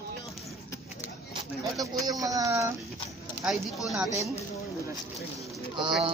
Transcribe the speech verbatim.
Ito po yung mga I D po natin. Uh,